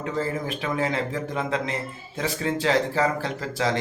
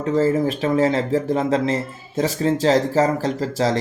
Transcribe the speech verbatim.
Vote వేయడం ఇష్టం లేని అభ్యర్థులందరినీ తిరస్కరించే అధికారం కల్పించాలి.